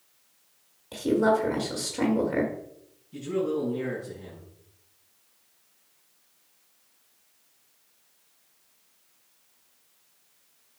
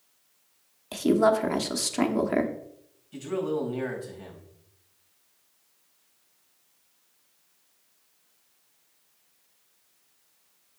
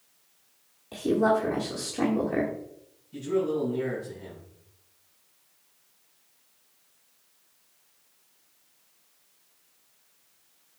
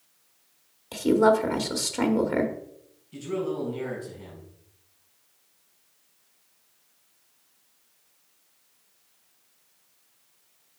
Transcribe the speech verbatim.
If you love her, I shall strangle her. He drew a little nearer to him.